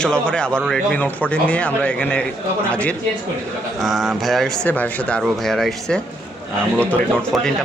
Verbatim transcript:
অফারে আবারও Redmi note fourteen নিয়ে আমরা এখানে হাজির। ভাইয়া এসছে, ভাইয়ের সাথে আরও ভাইয়ারা এসছে। মূলত নোট ফোরটিনটা